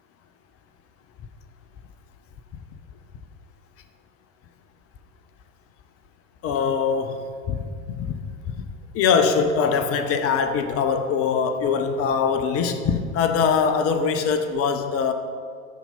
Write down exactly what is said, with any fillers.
Uh, Yeah, should uh, definitely add it our uh, your our list. Uh, the other research was uh,